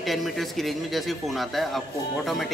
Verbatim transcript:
ten metres की range में जैसे फ़ोन आता है आपको ऑटोमेटिक